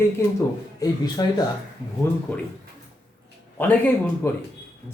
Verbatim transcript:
কিন্তু এই বিষয়টা ভুল করি, অনেকেই ভুল করি।